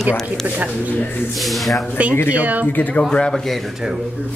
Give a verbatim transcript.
You get to keep the cup. Yeah. Thank you. Get to you. Go, you get to go grab a gator too.